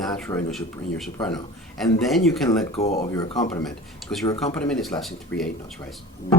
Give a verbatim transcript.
natural in your, in your soprano. And then you can let go of your accompaniment, because your accompaniment is lasting three eighth notes, right?